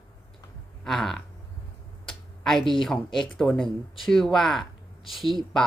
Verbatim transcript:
อ่า ไอ ดี ของ X ตัวหนึ่งชื่อว่าชิบะ